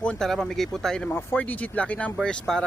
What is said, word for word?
Tara, mamigay po tayo ng mga four digit lucky numbers para